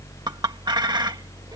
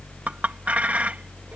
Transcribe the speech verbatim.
(no speech)